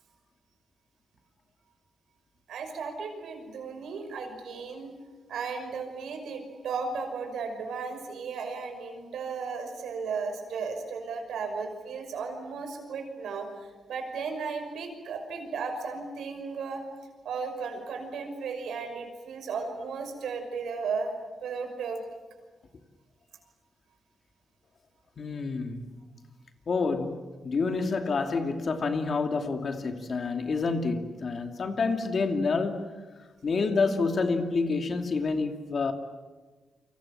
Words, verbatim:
I started with Dhoni again, and the way they talked about the advanced A I and interstellar st- stellar travel feels almost quit now. But then I pick, picked up something uh, uh, con- contemporary, and it feels almost uh, the, uh, Hmm. Oh, Dune is a classic. It's a funny how the focus shifts, and isn't it? And sometimes they nail nail the social implications, even if uh,